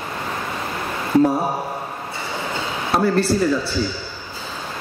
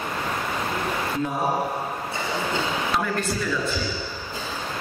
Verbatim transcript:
মা, আমি মিছিলে যাচ্ছি।